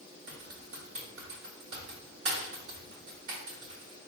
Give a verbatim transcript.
(no speech)